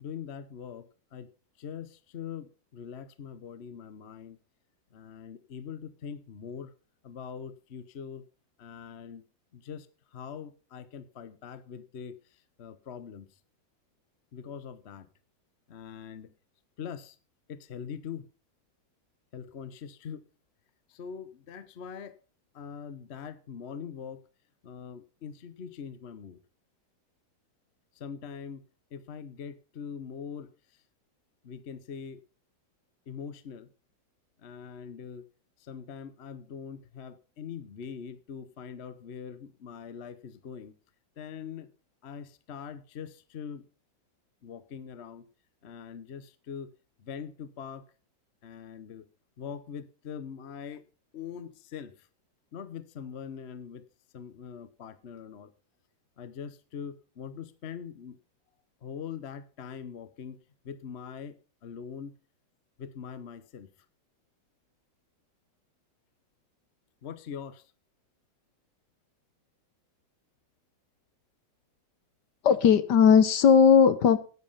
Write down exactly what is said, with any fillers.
Doing that work, I just uh, relax my body, my mind, and able to think more about future and just how I can fight back with the uh, problems because of that. And plus, it's healthy too, health conscious too. So that's why uh, that morning walk uh, instantly changed my mood. Sometime if I get to more, we can say, emotional, and uh, sometime I don't have any way to find out where my life is going, then I start just uh, walking around and just uh, went to park and uh, walk with uh, my own self, not with someone and with some uh, partner and all. I just uh, want to spend whole that time walking with my alone, with my myself. What's yours? Okay, uh, so for